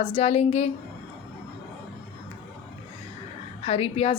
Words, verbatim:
प्याज डालेंगे, हरी प्याज